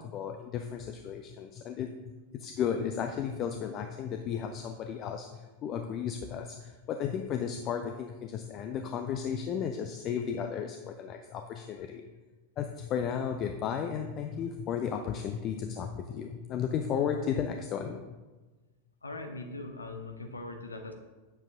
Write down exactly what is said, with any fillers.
possible in different situations, and it it's good. It actually feels relaxing that we have somebody else who agrees with us. But I think for this part, I think we can just end the conversation and just save the others for the next opportunity. As for now, goodbye and thank you for the opportunity to talk with you. I'm looking forward to the next one. All right, me too. I'm looking forward to that as